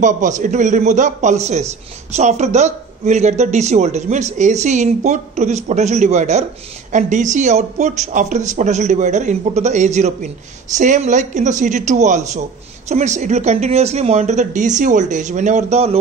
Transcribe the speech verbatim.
purpose, it will remove the pulses. So after that we will get the D C voltage, means A C input to this potential divider and D C output after this potential divider input to the A zero pin. Same like in the C T two also. So means it will continuously monitor the D C voltage whenever the load